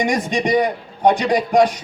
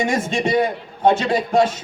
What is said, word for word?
Gördüğünüz gibi Hacı Bektaş